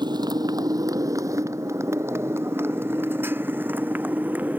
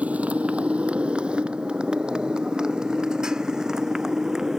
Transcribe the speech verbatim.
(no speech)